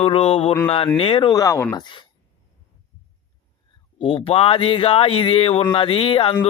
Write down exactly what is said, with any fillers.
ఉన్న నేరుగా ఉన్నది, ఉపాధిగా ఇదే ఉన్నది. అందు